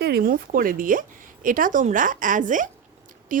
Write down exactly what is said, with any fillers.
remove করে দিয়ে এটা তোমরা অ্যাজ এ